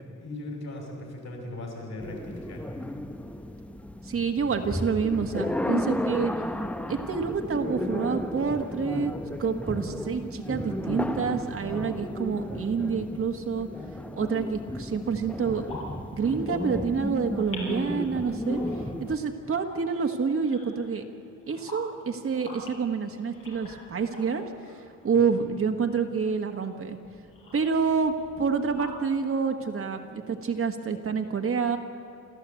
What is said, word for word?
Y yo creo que van a ser perfectamente capaces de rectificar. Sí, yo igual pienso lo mismo. O sea, pienso que este grupo está conformado por tres, por seis chicas distintas. Hay una que es como india incluso, otra que es cien por ciento gringa, pero tiene algo de colombiana, no sé. Entonces, todas tienen lo suyo y yo encuentro que eso, ese, esa combinación de estilo Spice Girls, uf, yo encuentro que la rompe. Pero, por otra parte, digo, chuta, estas chicas están en Corea,